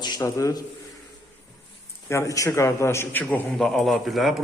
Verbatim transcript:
başladı. Yəni iki qardaş, iki qohum da ala bilər.